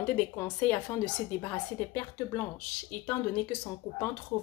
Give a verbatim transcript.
des conseils afin de se débarrasser des pertes blanches, étant donné que son copain trouve